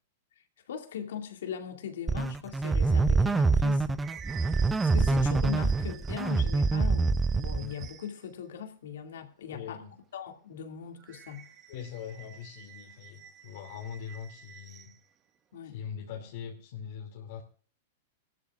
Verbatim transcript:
Je pense que quand tu fais de la montée des marches, je crois que c'est réservé qu'aux actrices. Parce que si tu remarques bien, en général, on bon, il y a beaucoup de photographes, mais il y en a il y a Oui, pas oui. autant de monde que ça. Oui, c'est vrai et en plus, il enfin, il tu vois rarement des gens qui Ouais. qui ont des papiers pour signer des autographes.